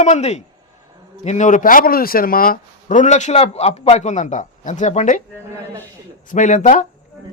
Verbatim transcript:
మంది నిన్న ఒక పేపర్లో చూసానమ్మా రెండు లక్షల అప్పు బాకీ ఉందంట. ఎంత చెప్పండి? స్మైల్ ఎంత?